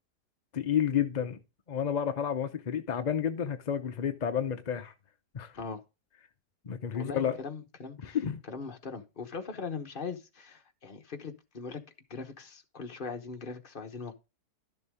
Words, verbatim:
تقيل جدا، وانا بعرف العب وماسك فريق تعبان جدا، هكسبك بالفريق التعبان مرتاح. اه لكن فيفا والله لا. كلام كلام كلام محترم. وفي الاول وفي الاخر انا مش عايز، يعني فكره زي ما بقول لك الجرافيكس كل شويه عايزين جرافيكس وعايزين